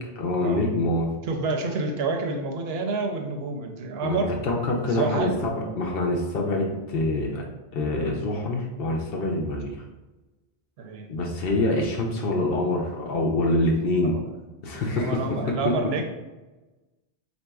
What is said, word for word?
اه نجم. شوف بقى، شوف الكواكب اللي موجودة هنا والنجوم، ما انت قمر، كوكب كده زحل. هنستبعد، ما احنا هنستبعد آه، آه، زحل وهنستبعد المريخ. تمام. بس هي الشمس ولا القمر او ولا الاتنين؟ هو القمر، القمر نجم.